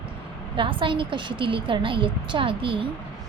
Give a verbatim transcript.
ರಾಸಾಯನಿಕ ಶಿಥಿಲೀಕರಣ ಹೆಚ್ಚಾಗಿ